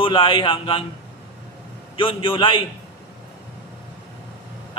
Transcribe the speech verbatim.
July hanggang June, July.